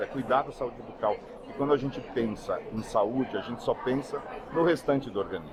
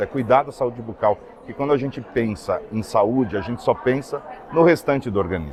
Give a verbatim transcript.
É cuidar da saúde bucal, porque quando a gente pensa em saúde, a gente só pensa no restante do organismo.